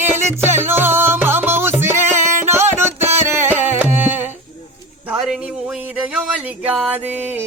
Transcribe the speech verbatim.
செல்லும் மாமா உசிரே நாடு தர தாரணி உயிரையும் வலிக்காது.